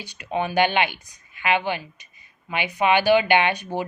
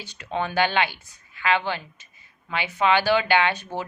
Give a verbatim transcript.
switched on the lights. Haven't. My father dashboard